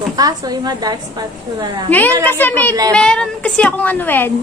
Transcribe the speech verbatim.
Kaso yung mga dark spots ko na lang. Ngayon kasi may, meron kasi akong ano eh,